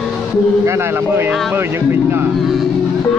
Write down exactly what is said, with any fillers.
Cái này là mười, mười dương tính à?